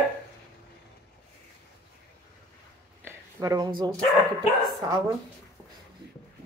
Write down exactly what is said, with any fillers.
Agora, vamos voltar aqui pra sala.